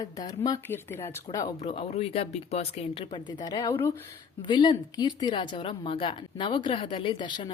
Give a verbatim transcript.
ಧರ್ಮ ಕೀರ್ತಿರಾಜ್ ಕೂಡ ಒಬ್ರು, ಅವರು ಈಗ ಬಿಗ್ ಬಾಸ್ಗೆ ಎಂಟ್ರಿ ಪಡೆದಿದ್ದಾರೆ. ಅವರು ವಿಲನ್ ಕೀರ್ತಿರಾಜ್ ಅವರ ಮಗ. ನವಗ್ರಹದಲ್ಲಿ ದರ್ಶನ್